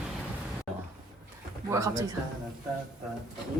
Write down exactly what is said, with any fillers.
뭐야 갑자기 사.